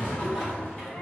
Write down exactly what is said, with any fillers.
(no speech)